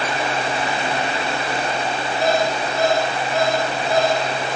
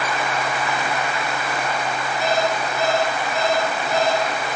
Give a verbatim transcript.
(no speech)